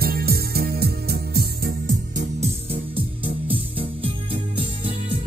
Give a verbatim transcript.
(no speech)